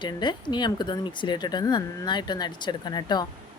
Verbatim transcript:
ഇനി നമുക്കിതൊന്ന് മിക്സിയിലിട്ടിട്ടൊന്ന് നന്നായിട്ടൊന്ന് അടിച്ചെടുക്കണം കേട്ടോ.